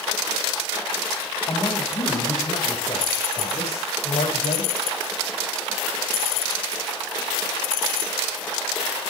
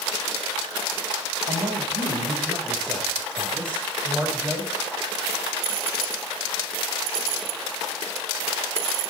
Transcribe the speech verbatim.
Among you who do not respect fathers who are together,